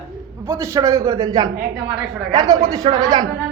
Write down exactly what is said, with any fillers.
পঁচিশশো টাকা করে দেন, যান একদম আড়াইশো টাকা, একদম পঁচিশশো টাকা, যান।